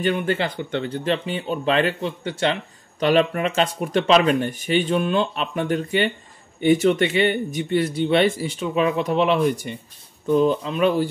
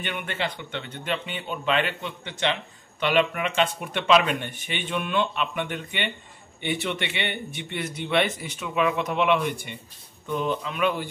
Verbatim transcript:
নিজের মধ্যে কাজ করতে হবে। যদি আপনি ওর বাইরে করতে চান তাহলে আপনারা কাজ করতে পারবেন না। সেই জন্য আপনাদেরকে এইচও থেকে জিপিএস ডিভাইস ইনস্টল করার কথা বলা হয়েছে। তো আমরা ওই